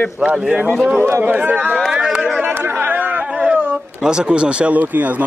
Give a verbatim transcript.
Valeu. Nossa, cuzão, você é louco, hein? As